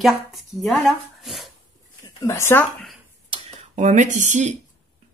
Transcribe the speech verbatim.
cartes qu'il y a là. Bah ça, on va mettre ici